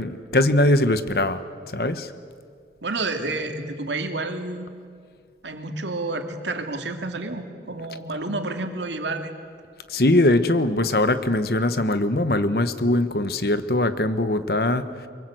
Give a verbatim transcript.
casi nadie se lo esperaba, ¿sabes? Bueno, de, de, de tu país igual hay muchos artistas reconocidos que han salido, como Maluma, por ejemplo, y Balvin. Sí, de hecho, pues ahora que mencionas a Maluma, Maluma estuvo en concierto acá en Bogotá